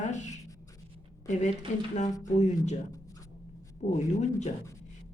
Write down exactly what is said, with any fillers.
Evet, entlang boyunca. Boyunca.